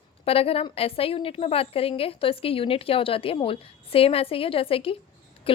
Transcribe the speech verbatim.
पर अगर हम एसआई यूनिट में बात करेंगे तो इसकी यूनिट क्या हो जाती है, मोल। सेम ऐसे ही है जैसे कि